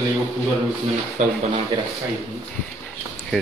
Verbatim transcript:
पूरा उसमें सब बना के रखा ही